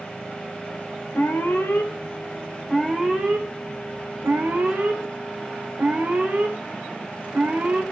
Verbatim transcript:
(no speech)